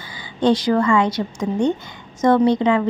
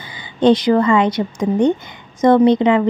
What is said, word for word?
Yashu hi చెప్తుంది. So మీకు నా